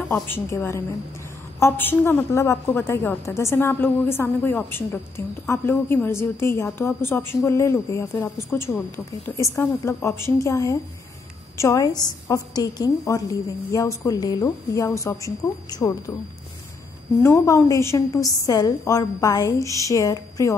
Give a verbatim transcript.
Option के बारे में। ऑप्शन का मतलब आपको पता है क्या होता है, जैसे मैं आप लोगों के सामने कोई ऑप्शन रखती हूँ तो आप लोगों की मर्जी होती है, या तो आप उस ऑप्शन को ले लोगे या फिर आप उसको छोड़ दोगे। तो इसका मतलब ऑप्शन क्या है, चॉइस ऑफ टेकिंग और लीविंग, या उसको ले लो या उस ऑप्शन को छोड़ दो। नो बाउंडेशन टू सेल और बाय शेयर